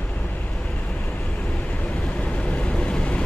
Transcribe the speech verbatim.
(no speech)